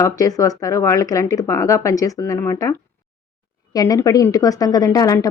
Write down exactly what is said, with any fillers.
Job చేసి వస్తారో వాళ్ళకి ఇలాంటిది బాగా పనిచేస్తుంది అనమాట. ఎండను పడి ఇంటికి వస్తాం కదండి, అలాంటి